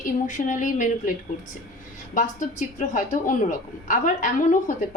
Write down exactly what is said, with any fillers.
Emotionally manipulate করছে, বাস্তব চিত্র হয়তো অন্যরকম। আবার এমনও হতে পারে